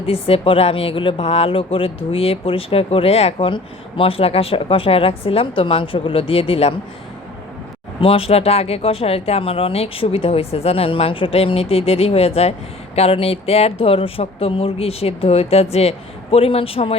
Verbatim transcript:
দিচ্ছে। পরে আমি এগুলো ভালো করে ধুয়ে পরিষ্কার করে এখন মশলা কষায় রাখছিলাম, তো মাংসগুলো দিয়ে দিলাম। মশলাটা আগে কষাইতে আমার অনেক সুবিধা হয়েছে জানেন, মাংসটা এমনিতেই দেরি হয়ে যায়, কারণ এই তের ধর শক্ত মুরগি সিদ্ধ হইতে যে পরিমাণ সময়